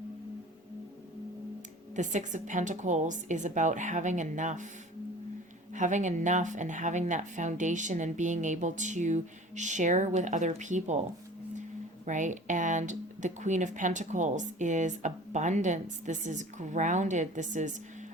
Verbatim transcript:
The Six of Pentacles is about having enough. Having enough and having that foundation and being able to share with other people, right? And the Queen of Pentacles is abundance. This is grounded. This is